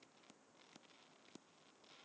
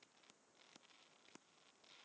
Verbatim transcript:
(no speech)